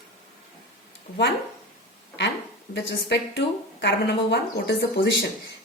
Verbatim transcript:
one, and with respect to carbon number one, what is the position?